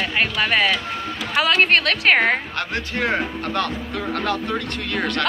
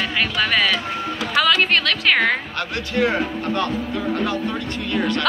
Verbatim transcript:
I love it. How long have you lived here? I've lived here about about thirty-two years.